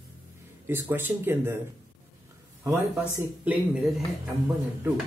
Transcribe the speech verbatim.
इस क्वेश्चन के अंदर हमारे पास एक प्लेन मिरर है एम वन एम टू